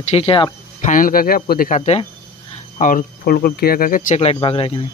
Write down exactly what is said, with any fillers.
ठीक है, आप फाइनल करके आपको दिखाते हैं और फुल फुल क्लियर करके चेक लाइट भाग रहा है कि नहीं।